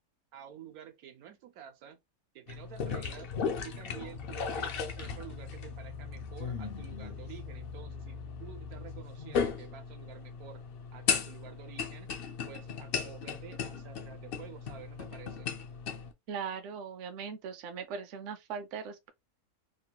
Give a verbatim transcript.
a un lugar que no es tu casa, que tiene otras reglas, y también a otro lugar que te parezca mejor a tu lugar de origen. Entonces, si tú estás reconociendo que vas a un lugar mejor a tu lugar de origen, pues acómodate a esa regla de juego, ¿sabes? ¿No te parece? Claro, obviamente, o sea, me parece una falta de respeto